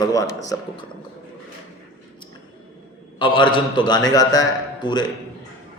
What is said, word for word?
भगवान ने सबको खत्म कर। अब अर्जुन तो गाने गाता है पूरे,